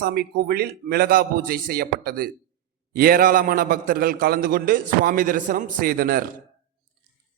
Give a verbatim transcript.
சாமி கோவிலில் மிளகா பூஜை செய்யப்பட்டது. ஏராளமான பக்தர்கள் கலந்து கொண்டு சுவாமி தரிசனம் செய்தனர்.